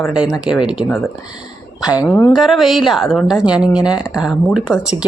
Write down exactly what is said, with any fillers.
അവരുടെ നിന്നൊക്കെ മേടിക്കുന്നത്. ഭയങ്കര വെയിലാണ്, അതുകൊണ്ടാണ് ഞാനിങ്ങനെ മൂടി പൊതച്ചിരിക്കുക.